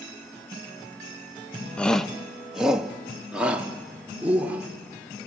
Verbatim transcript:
Ah, oh, ah, ooh.